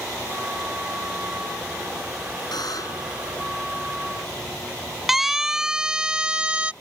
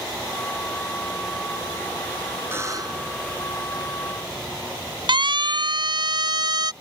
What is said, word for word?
(no speech)